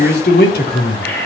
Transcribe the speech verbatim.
Here's the winter crew.